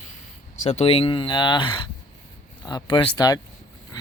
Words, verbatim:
sa tuwing uh, uh, first start